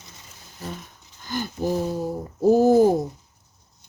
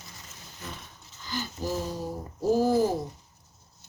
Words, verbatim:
오, 오.